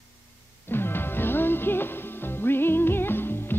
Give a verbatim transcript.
Don't get ringing.